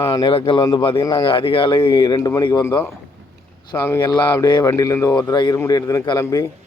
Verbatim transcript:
நிலக்கல் வந்து பார்த்திங்கன்னா நாங்கள் அதிகாலை ரெண்டு மணிக்கு வந்தோம். சாமிங்க எல்லாம் அப்படியே வண்டியிலேருந்து ஒருத்தராக இருமுடி எடுத்துன்னு கிளம்பி